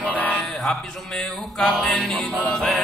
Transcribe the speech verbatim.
Habis o meu cabelo